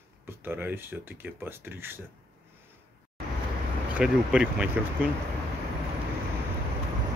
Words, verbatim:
Постараюсь все-таки постричься. Сходил в парикмахерскую.